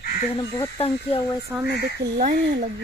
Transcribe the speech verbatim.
देखना बहुत तंग किया हुआ है। सामने देखिए लाइनें लगी।